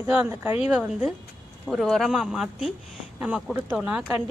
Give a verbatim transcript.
ஏதோ அந்த கழிவை வந்து ஒரு உரமாக மாற்றி நம்ம கொடுத்தோன்னா கண்டி